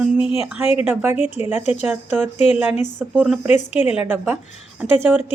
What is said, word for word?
मी हे हा एक डब्बा घेतलेला, त्याच्यात तेलाने पूर्ण प्रेस केलेला डब्बा आणि त्याच्यावरती